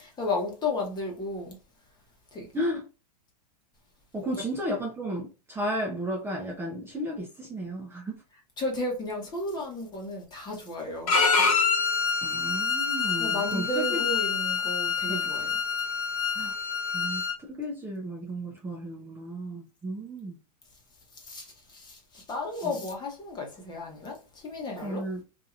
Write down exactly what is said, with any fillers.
막 옷도 만들고 되게. 어 그럼 진짜 약간 좀 잘 뭐랄까 약간 실력이 있으시네요. 저 제가 그냥 손으로 하는 거는 다 좋아해요. 아, 만들고 이런 거 되게 좋아해요. 음, 뜨개질 막 이런 거 좋아하시는구나. 음. 다른 거 뭐 하시는 거 있으세요? 아니면 취미생활로? 음.